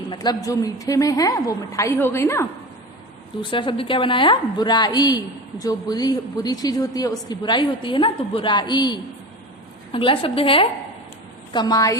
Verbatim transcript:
मतलब जो मीठे में है वो मिठाई हो गई ना। दूसरा शब्द क्या बनाया, बुराई, जो बुरी बुरी चीज होती है उसकी बुराई होती है ना, तो बुराई। अगला शब्द है कमाई।